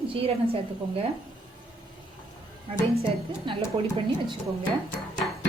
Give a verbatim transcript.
ஜீரகம் சேர்த்துக்கோங்க. அதையும் சேர்த்து நல்லா பொடி பண்ணி வச்சுக்கோங்க.